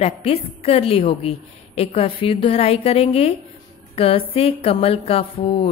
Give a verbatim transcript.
Practice कर ली होगी। एक बार फिर दोहराई करेंगे। क से कमल का फूल,